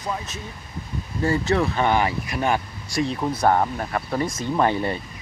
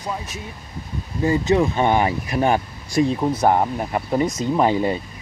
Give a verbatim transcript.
ไฟชีฟเนเจอร์ไฮขนาดสี่คูณสามนะครับตัวนี้สีใหม่เลย